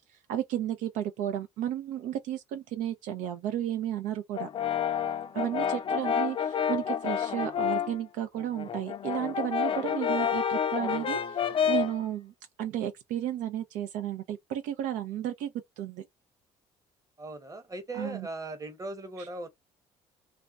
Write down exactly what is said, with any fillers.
అవి కిందకి పడిపోవడం. మనం ఇంక తీసుకొని తినేయొచ్చండి. ఎవ్వరు ఏమి అనరు కూడా. అవన్నీ చెట్లు అన్నీ మనకి ఫ్రెష్ ఆర్గానిక్‌గా కూడా ఉంటాయి. ఇలాంటివన్నీ కూడా నేను ఈ ట్రిప్‌లో అనేది నేను అంటే ఎక్స్‌పీరియన్స్ అనేది చేశాననమాట. ఇప్పటికి కూడా అది అందరికీ గుర్తుంది. అవునా? అయితే అవును. ఆహ్, రెండు రోజులు గూడా